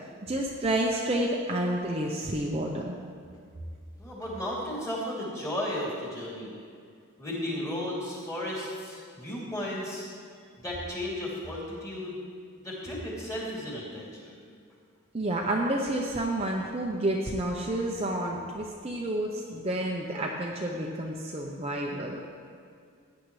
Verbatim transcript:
Just drive straight until you see water. Ah, but mountains offer the joy of the journey. Winding roads, forests, viewpoints, that change of altitude. The trip itself is an adventure. Yeah, unless you're someone who gets nauseous on twisty roads, then the adventure becomes survival.